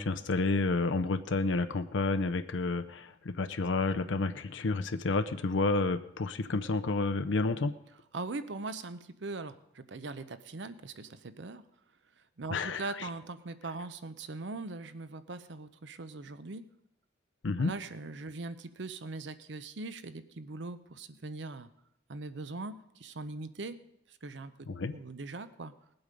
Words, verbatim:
Je suis installé, heu, en Bretagne, à la campagne avec, heu, le pâturage, la permaculture et cetera. Tu te vois, heu, poursuivre comme ça encore, heu, bien longtemps? Ah oui, pour moi, c'est un petit peu alors, je vais pas dire l'étape finale parce que ça fait peur, mais en tout cas, tant tant que mes parents sont de ce monde, je me vois pas faire autre chose aujourd'hui. Mmh mh. Là, je je vis un petit peu sur mes acquis aussi, je fais des petits boulots pour subvenir à à mes besoins qui sont limités, parce que j'ai un peu de Ouais. tout déjà, quoi.